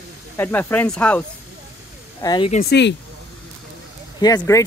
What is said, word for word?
at my friend's house, and you can see he has great